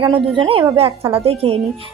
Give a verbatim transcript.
কেন দুজনে এভাবে এক থালাতেই খেয়ে নিই।